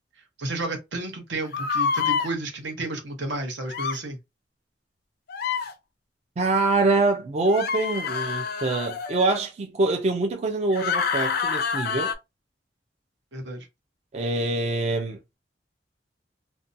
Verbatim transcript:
você joga tanto tempo que você tem coisas que nem tem mais como ter mais, sabe? As coisas assim. Cara, boa pergunta. Eu acho que co- eu tenho muita coisa no World of Warcraft nesse nível. Verdade. É,